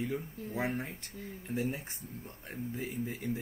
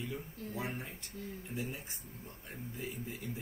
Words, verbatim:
mm. one night, mm. and the next in the in the in the